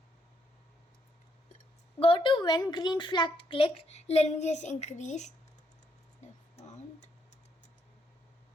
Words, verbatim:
Go to when green flag clicked. Let me just increase the font.